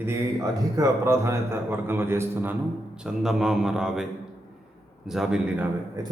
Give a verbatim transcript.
ఇది అధిక ప్రాధాన్యత వర్గంలో చేస్తున్నాను. చందమామ రావే జాబిల్లి రావే. అయితే